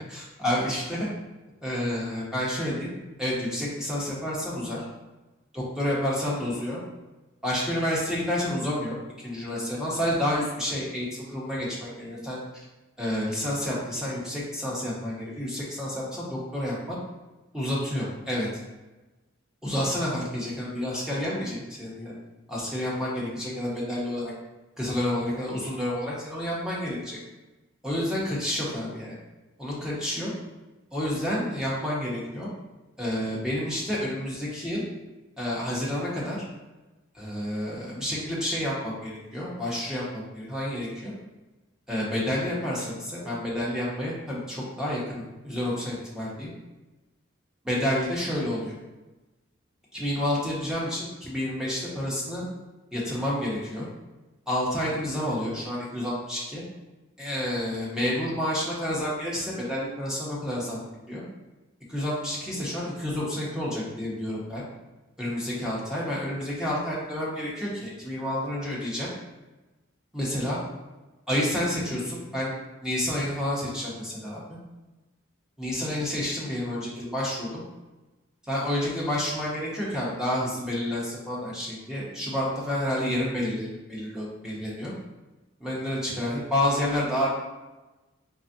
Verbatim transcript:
Abi işte eee, ben şöyle diyeyim. Evet, yüksek lisans yaparsan uzar. Doktora yaparsan da uzuyor. Başka üniversiteye gidersen uzamıyor. İkinci üniversite falan. Sadece daha üst bir şey eğitim kurumuna geçmen gerekiyor. Sen eee, lisans yaptıysan yüksek lisans yapman gerekiyor. Yüksek lisans yaptıysan doktora yapman uzatıyor. Evet. Uzatsana fark edecek. Yani bir asker gelmeyecek mi senin de? Asker yapman gerekecek ya da bedelli olarak kısa dönem olarak ya da uzun dönem olarak senin onu yapman gerekecek. O yüzden kaçış yok abi yani. Onun kaçışı yok. O yüzden yapman gerekiyor. Ee, benim işte önümüzdeki yıl e, Haziran'a kadar e, bir şekilde bir şey yapmam gerekiyor. Başvuru yapmam gerekiyor. Falan gerekiyor. E, bedelli yaparsanız ise ben bedelli yapmayı tabii çok daha yakın. yüz on doksan ihtimalliyim. Bedelli de şöyle oluyor. iki bin yirmi altı yapacağım için iki bin yirmi beşte parasını yatırmam gerekiyor. altı ayda bir zam alıyor şu an iki yüz altmış iki. Ee, memur maaşına kadar zam gelirse bedelli parasına o kadar zam geliyor. iki yüz altmış iki ise şu an iki yüz doksan iki olacak diye biliyorum ben. Önümüzdeki altı ay. Ben önümüzdeki altı ay ödemem gerekiyor ki iki bin yirmi altıdan önce ödeyeceğim. Mesela ayı sen seçiyorsun. Ben Nisan ayını falan seçeceğim mesela abi. Nisan ayını seçtim diyelim, önceki yıl başvurdum. Sen öncelikle başvurman gerekiyor ki abi daha hızlı belirlensin falan her şey diye. Şubat'ta falan herhalde yerim belirli, belirli, belirleniyor. Menlere çıkarıyor. Bazı yerler daha